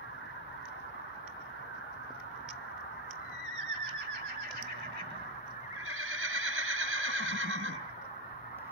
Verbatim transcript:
(no speech)